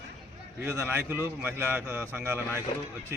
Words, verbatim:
వివిధ నాయకులు, మహిళా సంఘాల నాయకులు వచ్చి